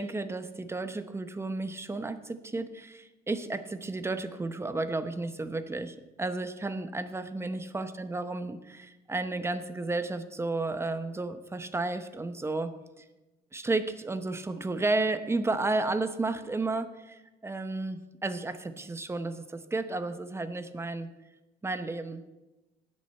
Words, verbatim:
Ich denke, dass die deutsche Kultur mich schon akzeptiert. Ich akzeptiere die deutsche Kultur aber, glaube ich, nicht so wirklich. Also ich kann einfach mir nicht vorstellen, warum eine ganze Gesellschaft so, ähm, so versteift und so strikt und so strukturell überall alles macht immer. Ähm, also ich akzeptiere es schon, dass es das gibt, aber es ist halt nicht mein, mein Leben.